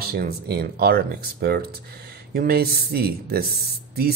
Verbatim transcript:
in R M Expert, you may see this these